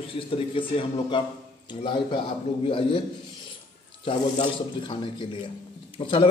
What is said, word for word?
इस तरीके से हम लोग का लाइफ है। आप लोग भी आइए चावल दाल सब्जी खाने के लिए। अच्छा लगा।